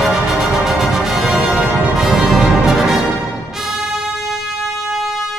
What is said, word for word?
(no speech)